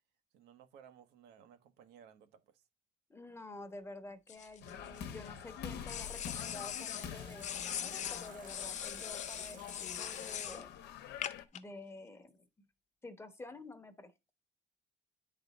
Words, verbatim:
Si no, no fuéramos una, una compañía grandota, pues. No, de verdad que yo, yo no sé quién te lo ha recomendado ponerlo de pero de verdad que yo para ese tipo de, de situaciones no me presto.